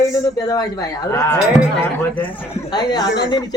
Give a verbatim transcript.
పెద్దవాడి ఆయన